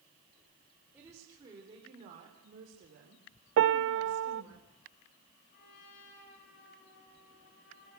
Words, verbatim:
It is true they do not, most of them,